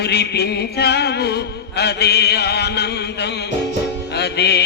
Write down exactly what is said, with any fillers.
కురిపించావు అదే ఆనందం అదే